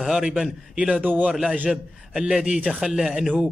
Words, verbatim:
هاربا إلى دوار الأعجب الذي تخلى عنه